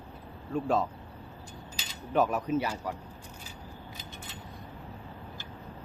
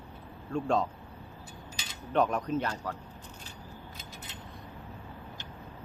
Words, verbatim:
ลูกดอกลูกดอกเราขึ้นยางก่อน